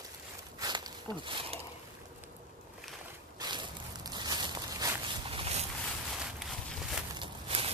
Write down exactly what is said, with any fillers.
Okay.